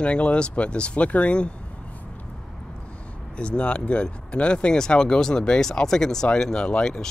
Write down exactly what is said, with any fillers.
angle is, but this flickering is not good. Another thing is how it goes in the base. I'll take it inside in the light and